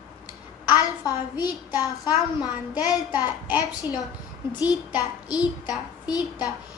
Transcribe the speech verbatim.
alfa, beta, gamma, delta, epsilon, zeta, eta, theta,